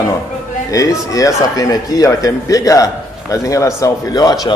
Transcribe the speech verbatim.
Esse, essa fêmea aqui, ela quer me pegar, mas em relação ao filhote,